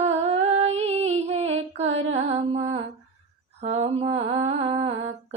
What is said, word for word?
है करम हम